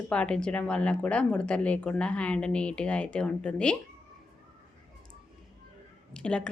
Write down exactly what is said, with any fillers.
పాటించడం వల్ల కూడా ముడతలు లేకుండా హ్యాండ్ నీట్గా అయితే ఉంటుంది. ఇలా